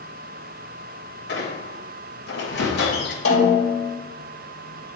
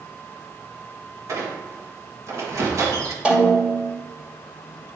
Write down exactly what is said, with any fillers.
(no speech)